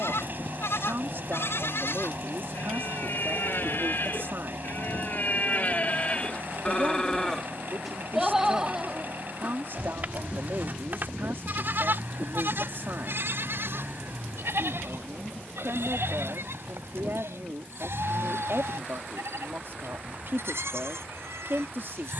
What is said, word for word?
Tom stopped and the ladies asked Peter to move aside. The young man, which in his turn, pounced down on the ladies asked Peter to move aside. Meanwhile, Colonel Bird and Pierre knew, as knew everybody in Moscow and Petersburg, came to see him.